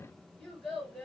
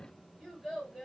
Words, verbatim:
You go, girl.